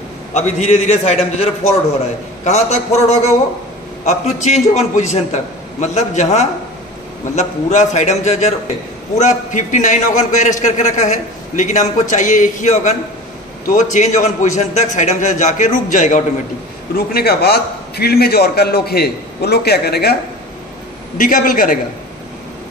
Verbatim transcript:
अभी धीरे धीरे साइड एम जरा फॉरवर्ड हो रहा है। कहाँ तक फॉरवर्ड होगा वो? Up to change one position तक, मतलब जहाँ मतलब पूरा साइड एम जर पूरा उनसठ ऑर्गन को अरेस्ट करके रखा है, लेकिन हमको चाहिए एक ही ऑर्गन, तो चेंज ऑर्गन पोजीशन तक साइड एम जाके रुक जाएगा ऑटोमेटिक। रुकने के बाद फील्ड में जो ऑर्गन लोग है वो लोग क्या करेगा? डिकपल करेगा।